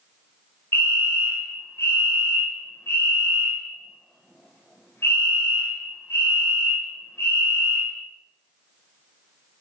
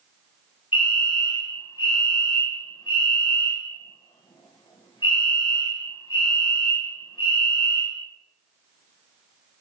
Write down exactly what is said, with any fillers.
(no speech)